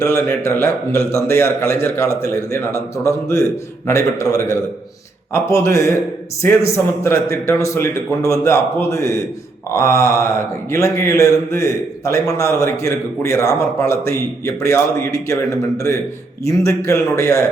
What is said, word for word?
இன்றல்ல நேற்றல்ல உங்கள் தந்தையார் கலைஞர் காலத்தில் இருந்தே நட தொடர்ந்து நடைபெற்று வருகிறது. அப்போது சேது சமுத்திர திட்டம்னு சொல்லிட்டு கொண்டு வந்து அப்போது இலங்கையிலிருந்து தலைமன்னார் வரைக்கும் இருக்கக்கூடிய ராமர் பாலத்தை எப்படியாவது இடிக்க வேண்டும் என்று இந்துக்களுடைய